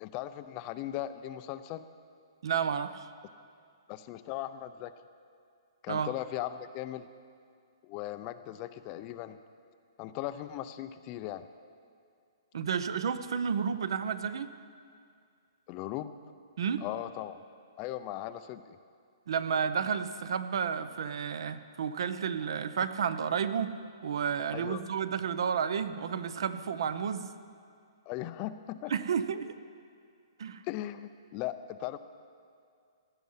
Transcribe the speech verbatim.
انت عارف ان حليم ده ليه مسلسل؟ لا معرفش. بس مش تبع احمد زكي، كان طالع اه فيه عبده كامل وماجدة زكي تقريبا، كان طالع فيه ممثلين كتير يعني. انت ش- شفت فيلم الهروب بتاع احمد زكي؟ الهروب؟ امم اه طبعا، ايوه مع هالة صدقي. لما دخل استخبى في في وكالة ال- الفاكهة عند قرايبه، وقريبه ايوه الظابط داخل يدور عليه وهو كان بيستخبى فوق مع الموز. ايوه لا انت عارف